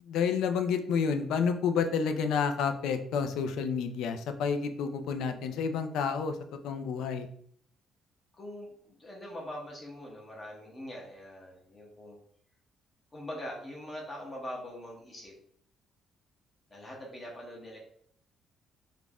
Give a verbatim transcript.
Dahil nabanggit mo yun, paano po ba talaga nakakaapekto ang social media sa pakikitungo po natin sa ibang tao sa totoong buhay? Kung ano mapapansin mo 'no, maraming yun nga, ah, yung kung kumbaga yung mga taong mababaw mang-isip na lahat ng pinapanood nila